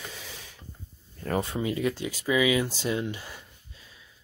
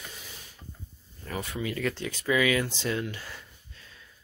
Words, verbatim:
you know, for me to get the experience and